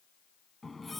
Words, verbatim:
(no speech)